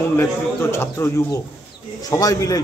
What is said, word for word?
নেতৃত্ব ছাত্র যুব সবাই মিলে